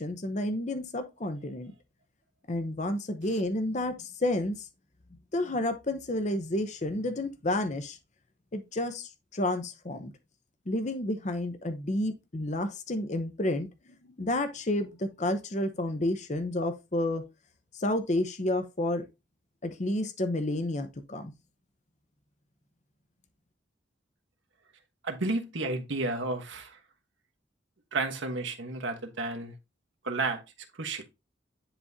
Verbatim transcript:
questions in the Indian subcontinent. And once again, in that sense, the Harappan civilization didn't vanish, it just transformed, leaving behind a deep, lasting imprint that shaped the cultural foundations of uh, South Asia for at least a millennia to come. I believe the idea of transformation rather than collapse is crucial.